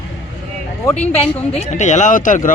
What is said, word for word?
voting bank ఉంది అంటే ఎలా అవుతారు